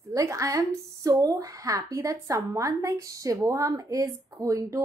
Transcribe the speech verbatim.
Like, I am so happy that someone like Shivoham is going to